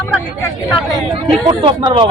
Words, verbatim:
কি করতো আপনার বাবা?